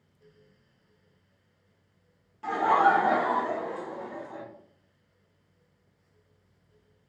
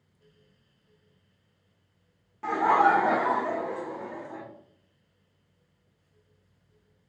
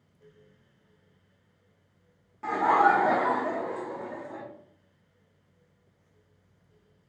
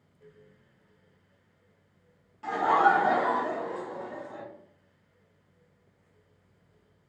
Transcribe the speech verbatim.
(no speech)